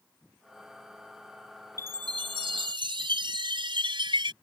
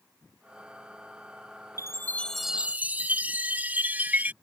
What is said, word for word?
(no speech)